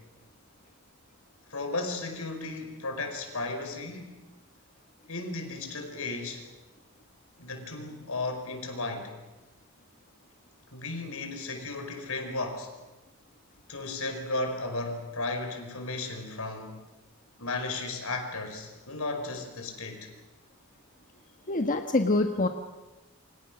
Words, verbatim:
Robust security protects privacy. In the digital age, the two are intertwined. We need security frameworks to safeguard our private information from malicious actors, not just the state. Yeah, that's a good point.